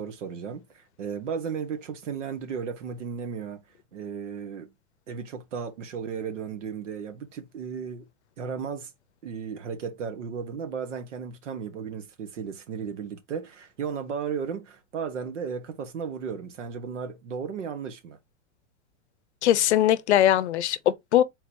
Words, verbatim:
soru soracağım. Ee, bazen beni böyle çok sinirlendiriyor, lafımı dinlemiyor. Ee, Evi çok dağıtmış oluyor eve döndüğümde. Ya bu tip e, yaramaz e, hareketler uyguladığında bazen kendimi tutamayıp o günün stresiyle, siniriyle birlikte ya ona bağırıyorum, bazen de e, kafasına vuruyorum. Sence bunlar doğru mu, yanlış mı? Kesinlikle yanlış. O bu